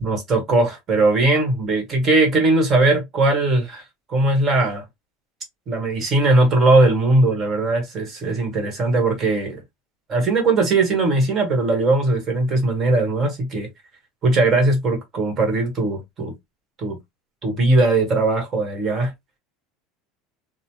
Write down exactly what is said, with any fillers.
Nos tocó, pero bien, ve, qué, qué, qué lindo saber cuál, cómo es la, la medicina en otro lado del mundo. La verdad es, es, es interesante porque al fin de cuentas sigue siendo medicina, pero la llevamos de diferentes maneras, ¿no? Así que muchas gracias por compartir tu, tu, tu, tu vida de trabajo de allá.